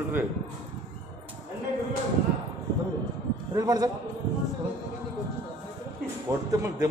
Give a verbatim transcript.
ಕೊಡ್ತೆ